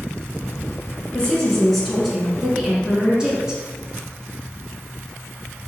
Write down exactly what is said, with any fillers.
The citizens told him that the emperor did.